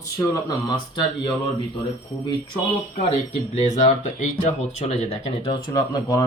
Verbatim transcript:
হচ্ছে হলো আপনার মাস্টার্ড ইয়েলোর ভিতরে খুবই চমৎকার একটি ব্লেজার। তো এইটা হচ্ছে হলো যে দেখেন এটা হচ্ছে আপনার গলার